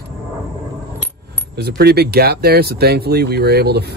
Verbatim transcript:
There's a pretty big gap there, so thankfully we were able to